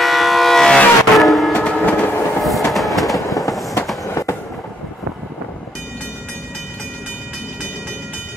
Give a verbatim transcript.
(no speech)